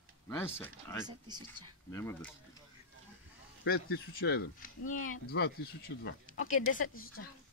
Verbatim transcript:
Najse, ajde. deset tisuća. Nema deset. pet tisuća jedan. Nije. dva tisuća dva. Ok, deset tisuća.